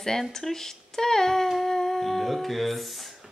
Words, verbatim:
We zijn terug thuis. Leukjes.